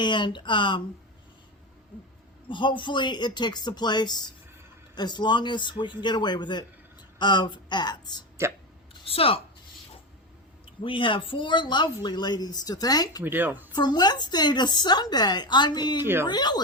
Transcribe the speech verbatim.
And um, hopefully it takes the place, as long as we can get away with it, of ads. Yep. So, we have four lovely ladies to thank. We do. From Wednesday to Sunday. I mean, really.